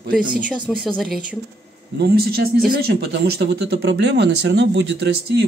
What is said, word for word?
Поэтому... То есть сейчас мы все залечим? Но мы сейчас не залечим, потому что вот эта проблема, она все равно будет расти.